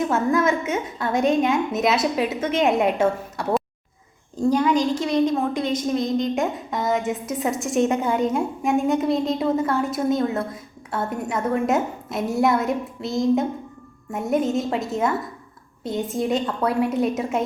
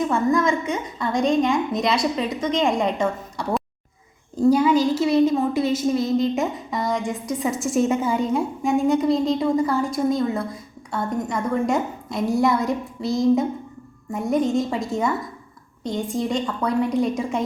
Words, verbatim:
വന്നവർക്ക് അവരെ ഞാൻ നിരാശപ്പെടുത്തുകയല്ല കേട്ടോ. അപ്പോൾ ഞാൻ എനിക്ക് വേണ്ടി മോട്ടിവേഷന് വേണ്ടിയിട്ട് ജസ്റ്റ് സെർച്ച് ചെയ്ത കാര്യങ്ങൾ ഞാൻ നിങ്ങൾക്ക് വേണ്ടിയിട്ട് ഒന്ന് കാണിച്ചു എന്നേ ഉള്ളൂ. അതിന് അതുകൊണ്ട് എല്ലാവരും വീണ്ടും നല്ല രീതിയിൽ പഠിക്കുക. പി എസ് സിയുടെ അപ്പോയിൻമെൻറ്റ് ലെറ്റർ കൈ